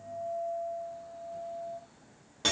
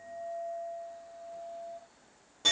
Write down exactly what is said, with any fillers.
(no speech)